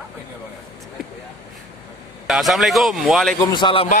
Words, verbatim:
Apa ini, Bang? Assalamualaikum. Waalaikumsalam, Pak.